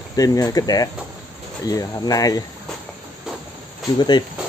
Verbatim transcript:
tim kích đẻ. Tại vì hôm nay chưa có tim.